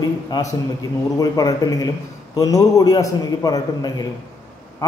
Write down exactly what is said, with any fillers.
ആ സിനിമയ്ക്ക് നൂറ് കോടി പറഞ്ഞിട്ടില്ലെങ്കിലും തൊണ്ണൂറ് കോടി ആ സിനിമയ്ക്ക് പറഞ്ഞിട്ടുണ്ടെങ്കിലും